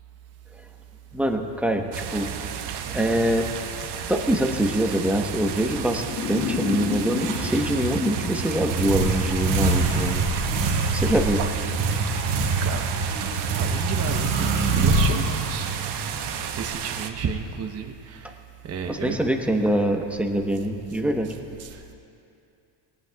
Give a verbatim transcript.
Mano, Caio, tipo, é. Tô pensando esses dias, aliás, eu vejo bastante anime, mas eu não sei de nenhum anime que você já viu além de Naruto, mano. Você já viu? Cara, além de Naruto, eu assisti alguns recentemente aí, inclusive. É, Nossa, nem eu, sabia que você ainda, você ainda via anime, de verdade.